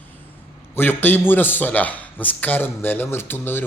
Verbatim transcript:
വയുഖീമൂന സ്വലാഹ്, നിസ്കാരം നിലനിർത്തുന്നവരും